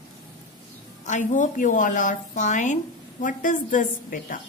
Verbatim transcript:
I hope you all are fine. What is this beta?